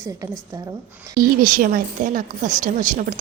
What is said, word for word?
Return ఇస్తారు. ఈ విషయం అయితే నాకు ఫస్ట్ టైం వచ్చినప్పుడు